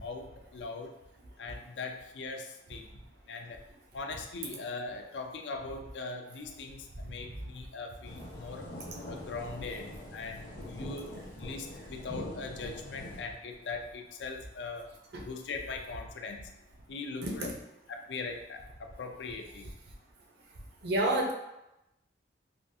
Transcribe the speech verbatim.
out loud and that hears it. And honestly, uh, talking about uh, these things make me uh, feel more uh, grounded, and you list without a judgment, and it that itself uh, boosted my confidence. He looked appear appropriately. Yeah,